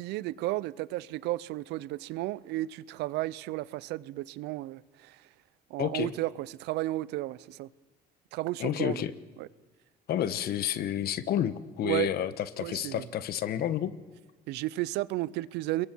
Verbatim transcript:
des cordes, tu attaches les cordes sur le toit du bâtiment et tu travailles sur la façade du bâtiment euh, en, Ok, en hauteur, quoi. C'est travail en hauteur, ouais, c'est ça. Travaux sur ok, ok. commande. Ouais. Ah bah c'est c'est c'est cool du coup. Et Ouais, euh, t'as t'as ouais, fait, t'as, c'est. t'as fait ça longtemps du coup? Et j'ai fait ça pendant quelques années.